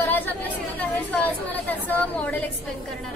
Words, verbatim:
आज आपल्या सोबत आहे जो आज मला त्याचं मॉडेल एक्सप्लेन करणार